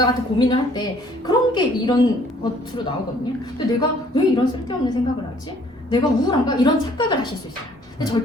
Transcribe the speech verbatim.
같은 고민을 할 때 그런 게 이런 것으로 나오거든요. 근데 내가 왜 이런 쓸데없는 생각을 하지? 내가 우울한가? 이런 착각을 하실 수 있어요. 근데